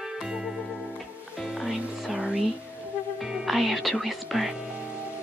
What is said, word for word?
I'm sorry. I have to whisper.